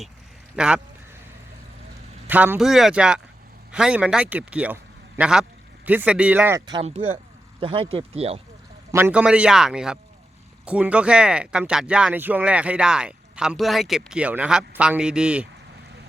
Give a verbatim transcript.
นะครับทำเพื่อจะให้มันได้เก็บเกี่ยวนะครับทฤษฎีแรกทำเพื่อจะให้เก็บเกี่ยวมันก็ไม่ได้ยากนี่ครับคุณก็แค่กำจัดหญ้าในช่วงแรกให้ได้ทำเพื่อให้เก็บเกี่ยวนะครับฟังดีๆ